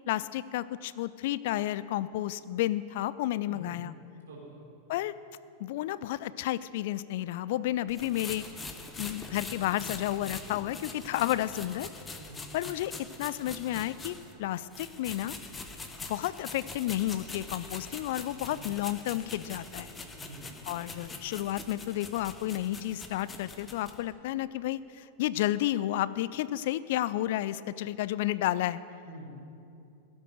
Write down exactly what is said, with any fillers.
Plastic का कुछ वो थ्री टायर कंपोस्ट बिन था, वो मैंने मँगाया। पर वो ना बहुत अच्छा एक्सपीरियंस नहीं रहा। वो बिन अभी भी मेरे उम, घर के बाहर सजा हुआ रखा हुआ है क्योंकि था बड़ा सुंदर। पर मुझे इतना समझ में आया कि प्लास्टिक में ना बहुत इफ़ेक्टिव नहीं होती है कंपोस्टिंग और वो बहुत लॉन्ग टर्म खिंच जाता है। और शुरुआत में तो देखो आप कोई नई चीज़ स्टार्ट करते हो तो आपको लगता है ना कि भई ये जल्दी हो, आप देखें तो सही क्या हो रहा है इस कचरे का जो मैंने डाला है।